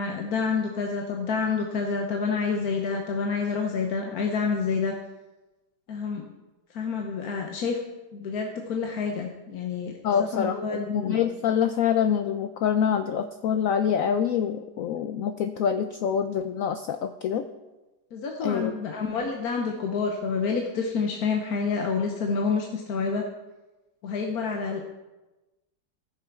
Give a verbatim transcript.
ده عنده كذا، طب ده عنده كذا، طب انا عايز زي ده، طب انا عايز اروح زي ده، عايز اعمل زي ده. أهم فاهمة، بيبقى شايف بجد كل حاجة، يعني اه خاصة بصراحة موضوع ال... الموبايل خلى فعلا المقارنة عند الأطفال عالية قوي و- وممكن تولد شعور بالنقص أو كده. بالذات هو آه، عند بقى مولد ده عند الكبار، فما بالك طفل مش فاهم حاجة او لسه دماغه مش مستوعبة وهيكبر على